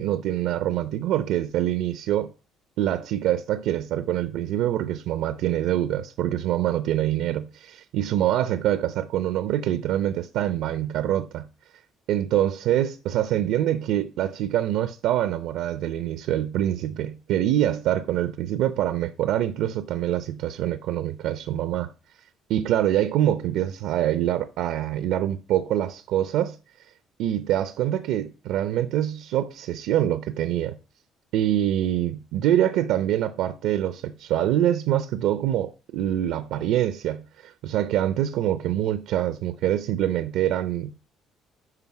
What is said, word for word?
no tiene nada romántico porque desde el inicio la chica esta quiere estar con el príncipe porque su mamá tiene deudas, porque su mamá no tiene dinero. Y su mamá se acaba de casar con un hombre que literalmente está en bancarrota. Entonces, o sea, se entiende que la chica no estaba enamorada desde el inicio del príncipe. Quería estar con el príncipe para mejorar incluso también la situación económica de su mamá. Y claro, ya hay como que empiezas a hilar, a hilar un poco las cosas y te das cuenta que realmente es su obsesión lo que tenía. Y yo diría que también aparte de lo sexual es más que todo como la apariencia. O sea que antes como que muchas mujeres simplemente eran